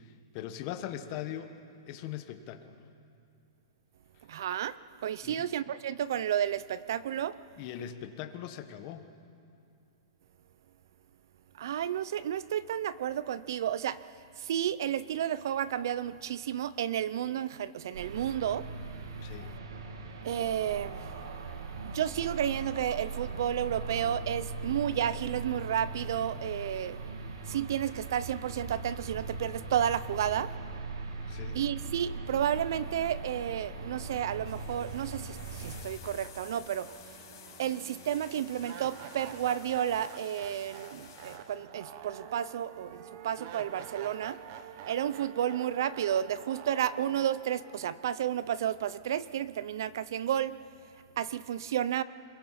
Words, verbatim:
Pero si vas al estadio, es un espectáculo. Ajá, coincido cien por ciento con lo del espectáculo. Y el espectáculo se acabó. Ay, no sé, no estoy tan de acuerdo contigo. O sea, sí, el estilo de juego ha cambiado muchísimo en el mundo, en, o sea, en el mundo. Sí. Eh, yo sigo creyendo que el fútbol europeo es muy ágil, es muy rápido. Eh, sí tienes que estar cien por ciento atento si no te pierdes toda la jugada. Sí. Y sí, probablemente, eh, no sé, a lo mejor, no sé si, si estoy correcta o no, pero el sistema que implementó Pep Guardiola eh, por su paso, en su paso por el Barcelona, era un fútbol muy rápido, donde justo era uno, dos, tres, o sea, pase uno, pase dos, pase tres, tiene que terminar casi en gol. Así funciona